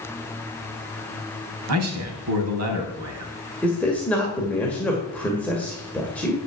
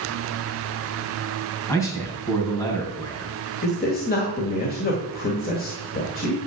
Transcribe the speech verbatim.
I stand for the latter plan. Is this not the mansion of Princess Betsy?